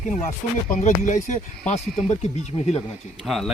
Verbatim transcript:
लेकिन वास्तव में पंद्रह जुलाई से पाँच सितंबर के बीच में ही लगना चाहिए। हाँ।